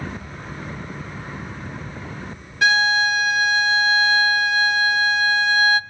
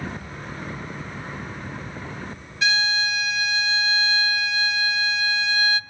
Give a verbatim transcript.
(no speech)